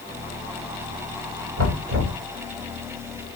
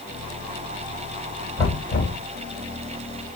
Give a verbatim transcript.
(no speech)